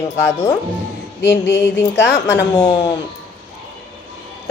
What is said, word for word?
కాదు. దీని ఇది ఇంకా మనము